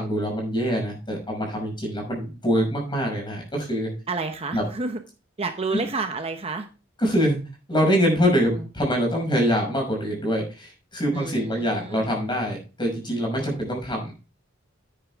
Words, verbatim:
ฟังดูแล้วมันแย่นะ แต่เอามาทำจริง ๆ แล้วมันเวิร์กมาก ๆ เลยนะครับ ก็คืออะไรคะ? แบบ อยากรู้เลยค่ะ อะไรคะ? ก็คือเราได้เงินเท่าเดิม ทำไมเราต้องพยายามมากกว่าคนอื่นด้วย คืออืบางสิ่งบางอย่างเราม ทำได้ แต่จริง ๆ เราไม่จำเป็นต้องทำ